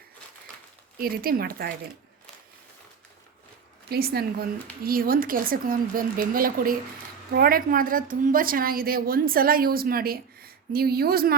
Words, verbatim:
ಈ ರೀತಿ ಮಾಡ್ತಾಯಿದ್ದೀನಿ. ಪ್ಲೀಸ್ ನನಗೊಂದು ಈ ಒಂದು ಕೆಲಸಕ್ಕೆ ಒಂದು ಒಂದು ಬೆಂಬಲ ಕೊಡಿ. ಪ್ರಾಡಕ್ಟ್ ಮಾತ್ರ ತುಂಬ ಚೆನ್ನಾಗಿದೆ. ಒಂದು ಸಲ ಯೂಸ್ ಮಾಡಿ, ನೀವು ಯೂಸ್